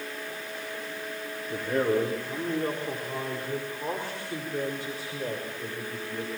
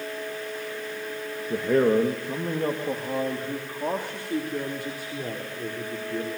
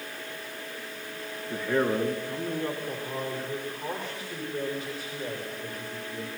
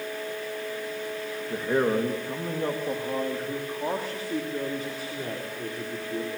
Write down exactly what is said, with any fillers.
The heron, coming up behind her, cautiously bends its neck into the